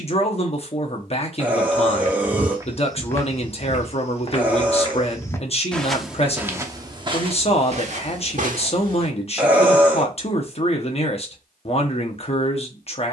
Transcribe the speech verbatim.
She drove them before her back into the pond, the ducks running in terror from her with their wings spread, and she not pressing them. But he saw that had she been so minded, she could have caught two or three of the nearest wandering curs, traps,